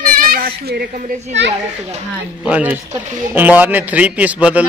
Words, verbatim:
Rush मेरे कमरे से ज्यादा ਸੀਗਾ। ਹਾਂਜੀ ਹਾਂਜੀ। ਉਹ ਮਾਰ ਨੇ थ्री पीस बदल